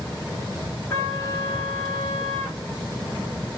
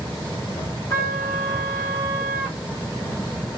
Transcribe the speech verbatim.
(no speech)